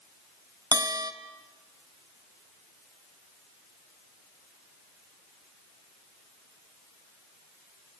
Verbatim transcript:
(no speech)